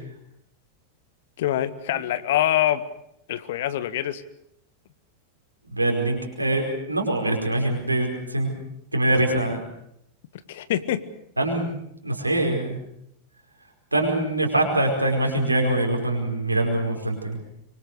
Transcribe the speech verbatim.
¿Qué más? Hardline. Oh, el juegazo, ¿lo quieres? De, eh, no puedo ver de, que me dé risa. ¿Por qué? Tan, no sé, tan nefasta esta imagen que hay de con mirar a